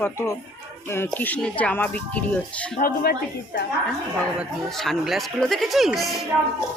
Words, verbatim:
কত কৃষ্ণের জামা বিক্রি হচ্ছে। ভগবতী গীতা, ভগবতী সানগ্লাসগুলো দেখেছিস?